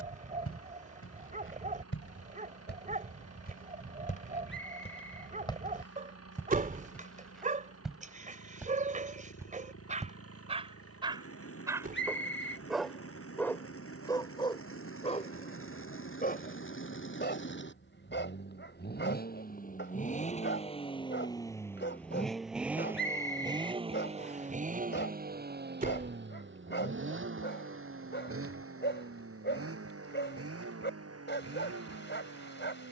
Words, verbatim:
(no speech)